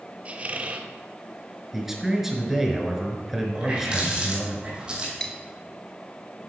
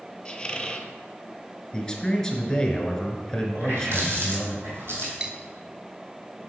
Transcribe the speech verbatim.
The experience of the day, however, had enlarged them beyond that.